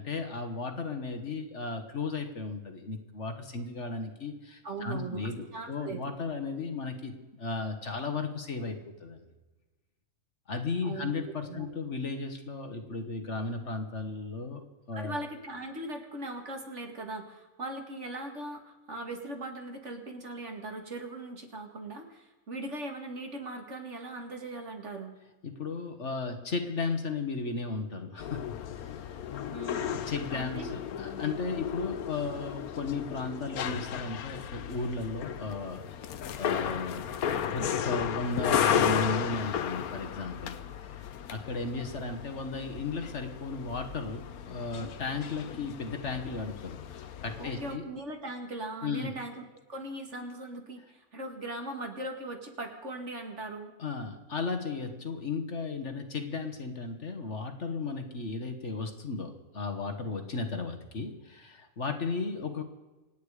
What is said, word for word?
అంటే ఆ వాటర్ అనేది ఆహ్, క్లోజ్ అయిపోయి ఉంటది. నీకు వాటర్ సింక్ కావడానికి ఛాన్స్ అవునవును. లేదు. అసలు సో, ఛాన్స్ లేదు. వాటర్ అనేది మనకి ఆహ్, చాలా వరకు సేవ్ అయిపోతదండి. అది అవును. హండ్రెడ్ నిజంగానే. పర్సెంట్ విలేజెస్‌లో ఇప్పుడు ఇది గ్రామీణ ప్రాంతాల్లో మరి ఆహ్, వాళ్ళకి ట్యాంకులు కట్టుకునే అవకాశం లేదు కదా! వాళ్ళకి ఎలాగా ఆహ్, వెసులుబాటనేది కల్పించాలి అంటారు? చెరువుల నుంచి కాకుండా విడిగా ఏమైనా నీటి మార్గాన్ని ఎలా అందజేయాలంటారు? ఇప్పుడు ఆహ్, చెక్ డ్యామ్స్ అని మీరు వినే ఉంటారు. హ్మ్. చెక్ అంటే? డ్యామ్స్ అ అంటే ఇప్పుడు ఆహ్, కొన్ని ప్రాంతాల్లో ఏం చేస్తారంటే ఊర్లలో ఆహ్, ఆహ్, ఒక వంద, రెండు వందల ఇల్లులున్నాయనుకోండి ఫర్ ఎగ్జాంపుల్. అక్కడ ఏం చేస్తారంటే వంద ఇండ్లకు సరిపోను వాటరు ఆహ్, ట్యాంక్‌లకి పెద్ద ట్యాంకులు కడతారు. ఓకే. కట్టేసి ఓకే. నీళ్ళ ట్యాంకులా? నీళ్ళ హ్మ్. ట్యాంకులు పెట్టుకొని ఈ సందు సందుకి అంటే ఒక గ్రామం మధ్యలోకి వచ్చి పట్టుకోండి అంటారు. ఆ! అలా చేయొచ్చు. ఇంకా ఏంటంటే చెక్ డ్యామ్స్ ఏంటంటే వాటర్ మనకి ఏదైతే వస్తుందో, ఆ వాటర్ వచ్చిన తర్వాతకి వాటిని ఒక